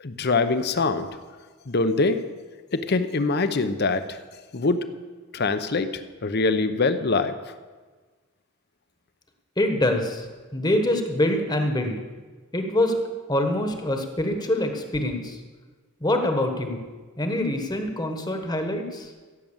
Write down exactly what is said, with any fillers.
driving sound, don't they? It can imagine that would translate really well live. It does. They just build and build. It was almost a spiritual experience. What about you? Any recent concert highlights?